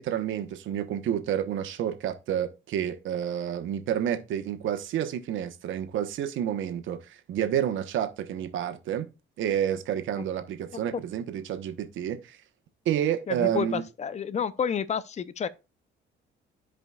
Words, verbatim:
letteralmente sul mio computer una shortcut che uh, mi permette in qualsiasi finestra, in qualsiasi momento, di avere una chat che mi parte, e scaricando l'applicazione per esempio di ChatGPT, e um... puoi passare, no, poi mi passi, cioè